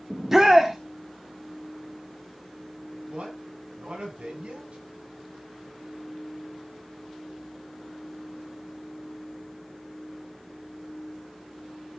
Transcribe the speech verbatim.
Good! What? Not a bed yet?